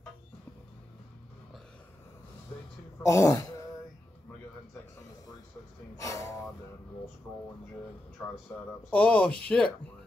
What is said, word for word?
Oh. I'm gonna go ahead and take some of the three sixteenths rod and we'll scroll and jig and try to set up. Oh shit.